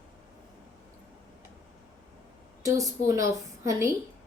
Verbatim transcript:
two spoon of honey,